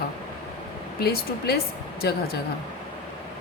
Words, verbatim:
Place to place, जगह जगह।